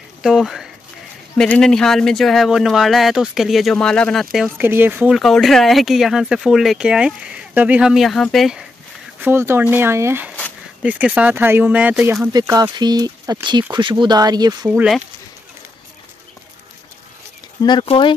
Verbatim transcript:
तो मेरे ननिहाल में जो है वो नवाड़ा है, तो उसके लिए जो माला बनाते हैं उसके लिए फूल का ऑर्डर आया है कि यहाँ से फूल लेके आए। तो अभी हम यहाँ पे फूल तोड़ने आए हैं, तो इसके साथ आई हूँ मैं। तो यहाँ पे काफ़ी अच्छी खुशबूदार ये फूल है, नरकोए